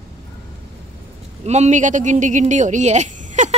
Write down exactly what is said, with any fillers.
Mummy का तो गिंडी गिंडी हो रही है।